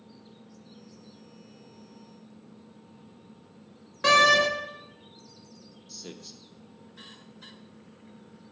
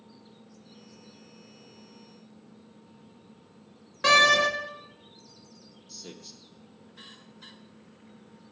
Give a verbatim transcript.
Six.